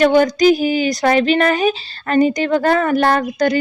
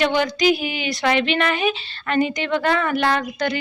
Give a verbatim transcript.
वरती ही सोयाबीन आहे आणि ते बघा लाग तरी